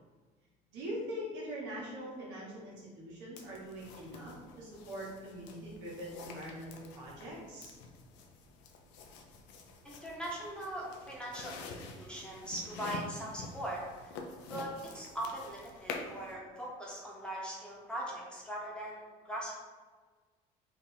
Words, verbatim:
Do you think international financial institutions are doing enough to support community-driven environmental projects? International financial institutions provide some support, but it's often limited or focused on large scale projects rather than grassroots